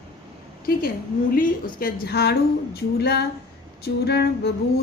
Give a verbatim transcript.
ठीक है। मूली, उसके बाद झाड़ू, झूला, चूरण, बबूल,